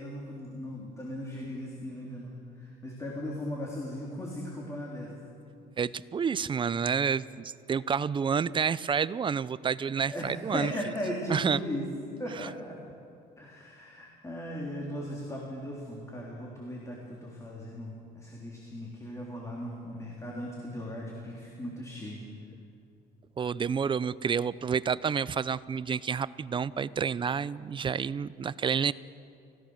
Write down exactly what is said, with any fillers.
Eu não, não, também não cheguei nesse nível ainda não. Mas espero que quando eu for morar sozinho eu consiga comprar uma dessas. É tipo isso, mano, né? Tem o carro do ano e tem a Airfryer do ano. Eu vou estar de olho na Airfryer do ano, filho. É tipo isso. Ai, nossa, esse papo me deu fome, cara. Eu vou aproveitar que eu tô fazendo essa listinha aqui. Eu já vou lá no, no mercado antes do horário, porque fica muito cheio. Pô, demorou, meu cria. Eu vou aproveitar também. Vou fazer uma comidinha aqui rapidão pra ir treinar e já ir naquela